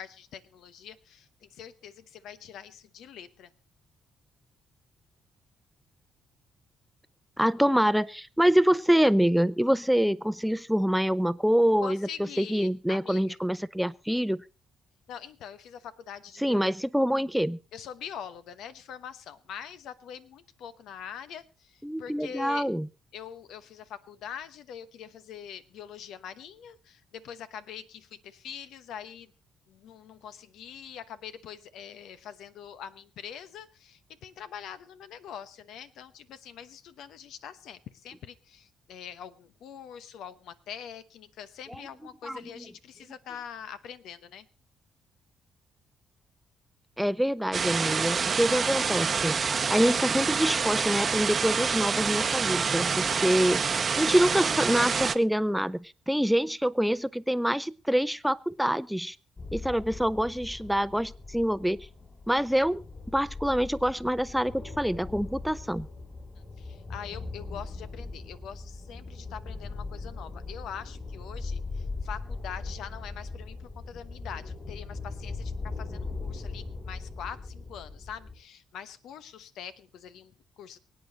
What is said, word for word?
parte de tecnologia, tenho certeza que você vai tirar isso de letra. Ah, tomara. Mas e você, amiga? E você conseguiu se formar em alguma coisa? Porque eu sei Consegui, que, né, quando a gente amiga. começa a criar filho. Não, então, eu fiz a faculdade de Sim, mas se formou em quê? Eu sou bióloga, né, de formação, mas atuei muito pouco na área, Hum, que porque legal. eu, eu fiz a faculdade, daí eu queria fazer biologia marinha, depois acabei que fui ter filhos, aí não, não consegui, acabei depois eh, fazendo a minha empresa e tenho trabalhado no meu negócio, né? Então, tipo assim, mas estudando a gente está sempre, sempre eh, algum curso, alguma técnica, sempre alguma coisa ali a gente precisa estar aprendendo, né? É verdade, amiga. O que que acontece? A gente está sempre disposta, né, a aprender coisas novas nessa vida, porque a gente nunca sa- nasce aprendendo nada. Tem gente que eu conheço que tem mais de três faculdades. E sabe, a pessoa gosta de estudar, gosta de se envolver. Mas eu, particularmente, eu gosto mais dessa área que eu te falei, da computação. Ah, eu, eu gosto de aprender. Eu gosto sempre de estar aprendendo uma coisa nova. Eu acho que hoje faculdade já não é mais para mim por conta da minha idade. Eu não teria mais paciência de ficar fazendo um curso ali mais quatro, cinco anos, sabe? Mas cursos técnicos ali, um curso